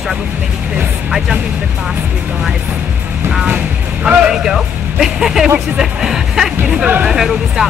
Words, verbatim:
struggle for me because I jump into the class with guys. Um, I'm the only girl, which is a bit of a hurdle to start